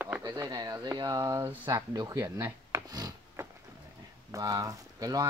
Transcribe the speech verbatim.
Ở cái dây này là dây uh, sạc điều khiển này. Và cái loa